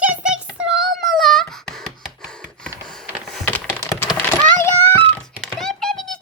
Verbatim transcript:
herkes ekstra olmalı. Hayır. Depremin